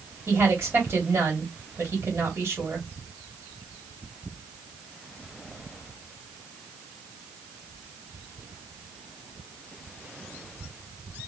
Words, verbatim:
He had expected none, but he could not be sure.